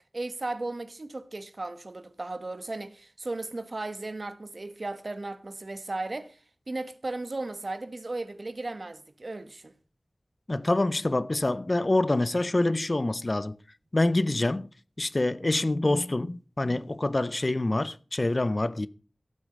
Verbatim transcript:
Ev sahibi olmak için çok geç kalmış olurduk daha doğrusu. Hani sonrasında faizlerin artması, ev fiyatlarının artması vesaire. Bir nakit paramız olmasaydı biz o eve bile giremezdik. Öyle düşün. Ya tamam işte bak mesela ben orada mesela şöyle bir şey olması lazım. Ben gideceğim işte eşim dostum hani o kadar şeyim var çevrem var diye.